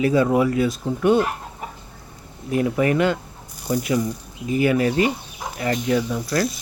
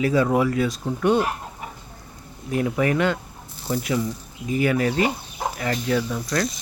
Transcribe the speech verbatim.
మెల్లిగా రోల్ చేసుకుంటూ దీనిపైన కొంచెం గీ అనేది యాడ్ చేద్దాం ఫ్రెండ్స్.